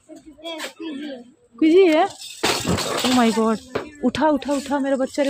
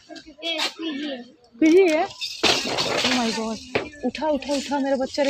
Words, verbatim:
कुही है। Oh my God, उठा उठा उठा मेरा बच्चा।